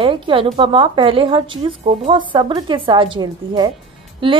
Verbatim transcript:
है कि अनुपमा पहले हर चीज को बहुत सब्र के साथ झेलती है,